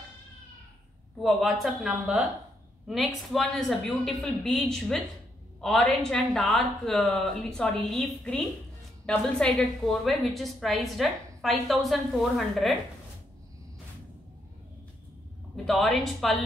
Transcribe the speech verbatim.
to a WhatsApp number. Next one is a beautiful beach with orange and dark, uh, sorry, leaf green double-sided corvée, which is priced at five thousand four hundred with orange pallu.